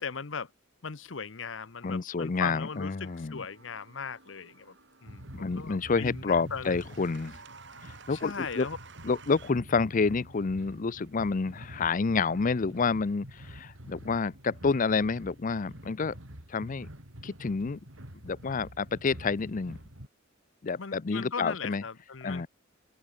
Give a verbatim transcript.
แต่มันแบบมันสวยงามมันแบบมันฟังแล้วมันรู้สึกสวยงามมากเลยอย่างเงี้ยแบบอืมมัมันก็แบบมันช่วยให้อินปลอบใจคุณแล้วคุใช่ณแล้วแล้วแล้วแล้วคุณฟังเพลงนี่คุณรู้สึกว่ามันหายเหงาไหมหรือว่ามันแบบว่ากระตุ้นอะไรไหมแบบว่ามันก็ทำให้คิดถึงแบบว่าอ่าประเทศไทยนิดหนึ่งแบบมันแบบนี้หรือมันก็เปล่าใช่ไหมนั่นแหละครับมันมันอา